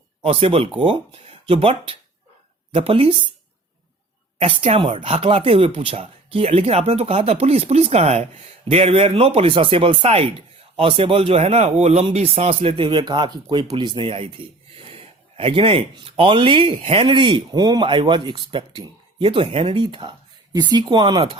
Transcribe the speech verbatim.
Ausable को, जो but the police stammered, हकलाते हुए पूछा कि लेकिन आपने तो कहा था पुलिस पुलिस कहाँ है? There where no police, Ausable side. Ausable जो है ना वो लंबी सांस लेते हुए कहा कि कोई पुलिस नहीं आई थी, है कि नहीं? Only Henry home I was expecting, ये तो हेनरी था, इसी को आना था।